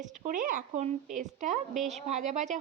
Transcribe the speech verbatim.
paste করে এখন পেস্টটা বেশ ভাজা ভাজা